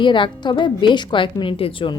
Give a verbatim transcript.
দিয়ে রাখতে হবে বেশ কয়েক মিনিটের জন্য।